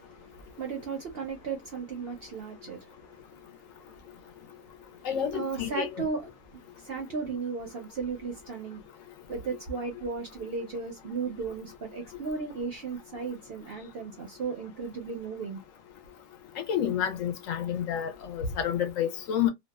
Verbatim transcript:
but it's also connected something much larger. I love that Uh, feeling. Sato, Santorini was absolutely stunning, with its whitewashed villages, blue domes, but exploring ancient sites in Athens are so incredibly moving. I can imagine standing there uh, surrounded by so much.